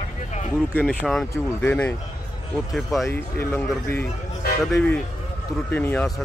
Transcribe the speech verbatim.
गुरु के निशान झूलते ने, उत्थे भाई ये लंगर की कदे भी त्रुटि नहीं आ सकती।